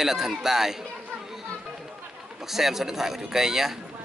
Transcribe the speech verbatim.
Đây là thần tài. Bác xem số điện thoại của chú Cây nhé.